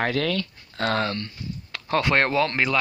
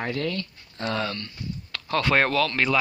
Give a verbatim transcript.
Friday. Um, hopefully it won't be